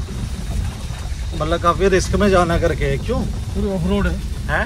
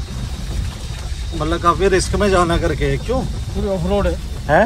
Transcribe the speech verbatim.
मतलब काफी रिस्क में जाना करके। क्यों? ऑफ रोड है।